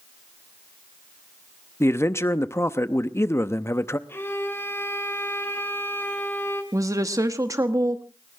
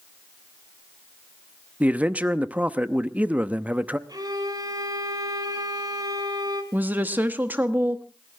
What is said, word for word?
The adventurer and the prophet, would either of them have a tr- Was it a social trouble